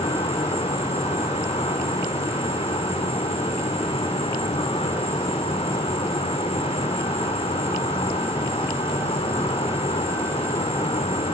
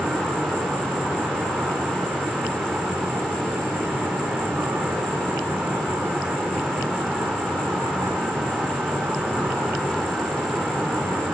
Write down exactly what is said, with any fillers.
(no speech)